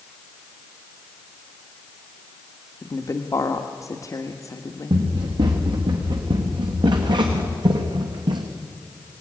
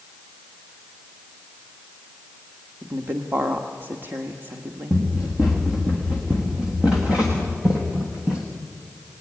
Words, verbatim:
"Couldn't have been far off," said Terry excitedly.